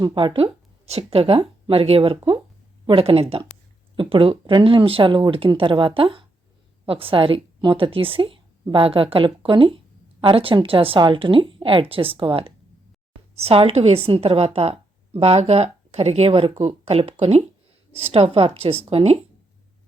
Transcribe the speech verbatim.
పాటు చిక్కగా మరిగే వరకు ఉడకనిద్దాం. ఇప్పుడు రెండు నిమిషాలు ఉడికిన తర్వాత ఒకసారి మూత తీసి బాగా కలుపుకొని అర చెంచా సాల్ట్ని యాడ్ చేసుకోవాలి. సాల్ట్ వేసిన తర్వాత బాగా కరిగే వరకు కలుపుకొని స్టవ్ ఆఫ్ చేసుకొని